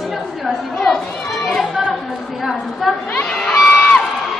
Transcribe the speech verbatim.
신경 쓰지 마시고 한 개를 따라 불러주세요. 아셨죠?